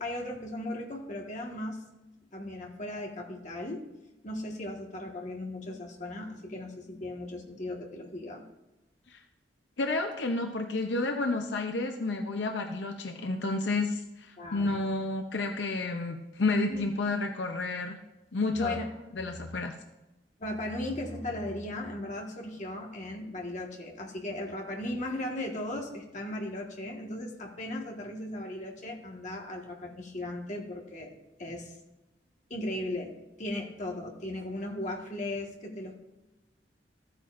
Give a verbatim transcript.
hay otros que son muy ricos, pero quedan más también afuera de Capital. No sé si vas a estar recorriendo mucho esa zona, así que no sé si tiene mucho sentido que te los diga. Creo que no, porque yo de Buenos Aires me voy a Bariloche, entonces no creo que me dé tiempo de recorrer mucho Bueno, de las afueras. Rapa Nui, que es esta heladería, en verdad surgió en Bariloche. Así que el Rapa Nui más grande de todos está en Bariloche. Entonces, apenas aterrices a Bariloche, anda al Rapa Nui gigante porque es increíble. Tiene todo. Tiene como unos waffles que te los